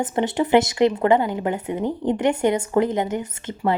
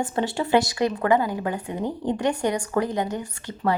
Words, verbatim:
ಸ್ಪೂನಷ್ಟು fresh cream ಕೂಡ ನಾನಿಲ್ಲಿ ಬಳಸ್ತಿದ್ದೀನಿ. ಇದ್ರೆ ಸೇರಿಸ್ಕೊಳ್ಳಿ, ಇಲ್ಲಾಂದರೆ ಸ್ಕಿಪ್ ಮಾಡಿ.